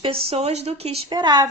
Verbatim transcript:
pessoas do que esperava.